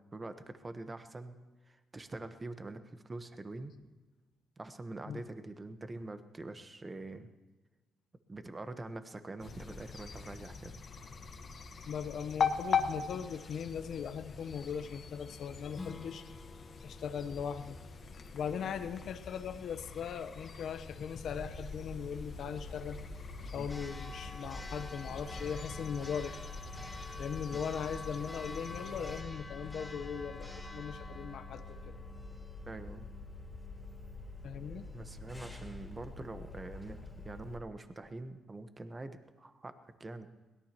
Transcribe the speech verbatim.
وقتك الفاضي ده أحسن تشتغل فيه وتعملك فيه فلوس حلوين، أحسن من قعدتك دي اللي أنت ليه ما بتبقاش إيه، بتبقى راضي عن نفسك يعني وأنت في الآخر وأنت مريح كده. ببقى مرتبط مرتبط باتنين، لازم يبقى حد فيهم موجود عشان نشتغل سوا. انا محبش اشتغل لوحدي. وبعدين عادي ممكن اشتغل لوحدي، بس بقى ممكن بقى شغال مثلا الاقي حد منهم يقول لي تعالى اشتغل، اقول له مش مع حد معرفش ايه، احس ان الموضوع رخم. فاهمني؟ اللي هو انا عايز لما انا اقول لهم يلا الاقيهم كمان برضه يقولوا لي يلا، ان هم شغالين مع حد وكده. أيوه فاهمني؟ بس فاهم عشان برضه لو يعني يعني هما لو مش متاحين فممكن عادي حقك يعني.